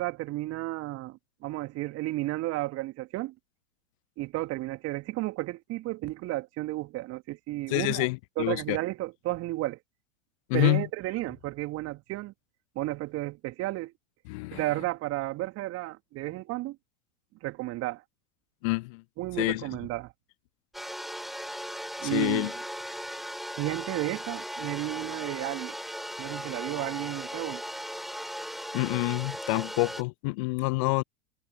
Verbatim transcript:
termina, vamos a decir, eliminando la organización y todo termina chévere. Así como cualquier tipo de película de acción de búsqueda, no sé si sí, una, sí, sí. Todas, visto, todas son iguales. Pero uh-huh. es entretenida porque es buena acción, buenos efectos especiales. La verdad, para verse de vez en cuando, recomendada. Uh-huh. Muy, muy sí, recomendada. Sí. Y, y antes de esa, me vi una de Alien. No sé si la vio Alien de nuevo. Uh-uh, tampoco. Uh-uh, no, no.